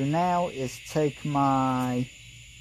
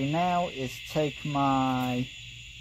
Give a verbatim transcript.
Now is take my